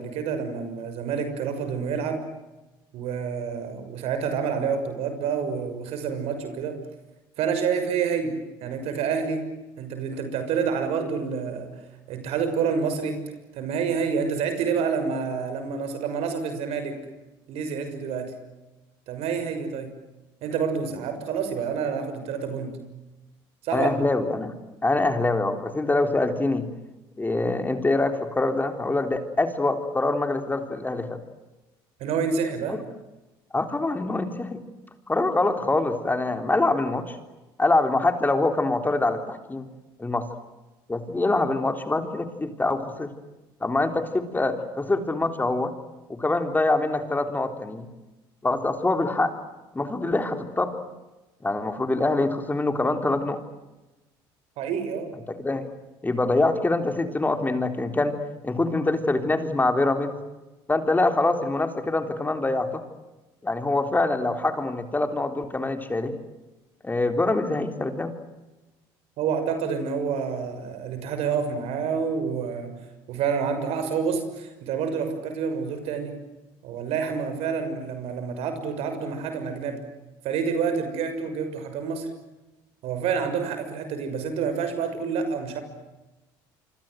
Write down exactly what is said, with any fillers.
قبل كده لما الزمالك رفض انه يلعب و... وساعتها اتعمل عليه عقوبات بقى و- وخسر الماتش وكده. فانا شايف هي هي يعني انت كاهلي، انت بت- انت بتعترض على برضو ال- اتحاد الكره المصري. طب ما هي هي انت زعلت ليه بقى لما لما نص... لما نصف الزمالك؟ ليه زعلت دلوقتي؟ طب ما هي هي طيب، انت برضو انسحبت خلاص، يبقى انا هاخد الثلاثه بونت، صح انا ولا لا؟ اهلاوي، انا انا اهلاوي اهو. بس انت لو سالتني إيه انت ايه رايك في القرار ده، هقول لك ده اسوأ قرار مجلس اداره الاهلي خده. ان هو ينسحب، ها؟ اه طبعا ان هو ينسحب، قرار غلط خالص. انا ما العب الماتش، العب الماتش حتى لو هو كان معترض على التحكيم المصري، بس يلعب الماتش بعد كده كسبت او خسرت. طب ما انت كسبت، آه، خسرت الماتش اهو، وكمان ضيع منك ثلاث نقط تانيين. بس اصل هو بالحق المفروض اللائحه تتطبق، يعني المفروض الاهلي يتخصم منه كمان ثلاث نقط. حقيقي اه. انت كده يبقى ضيعت كده انت ست نقط منك، ان كان ان كنت انت لسه بتنافس مع بيراميدز، فانت لا خلاص المنافسه كده انت كمان ضيعتها. يعني هو فعلا لو حكموا ان الثلاث نقط دول كمان اتشالت، آه، بيراميدز هيكسب الدوري. هو اعتقد ان هو الاتحاد هيقف معاه و... وفعلا عنده حق. أصل هو بص، انت برضه لو فكرت فيها بمنظور تاني، هو اللائحه ما فعلا لما لما تعاقدوا تعاقدوا مع حكم اجنبي، فليه دلوقتي رجعتوا وجبتوا حكم مصري؟ هو فعلا عندهم حق في الحته دي، بس انت ما ينفعش بقى تقول لا ومش حق.